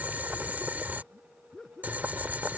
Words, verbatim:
(no speech)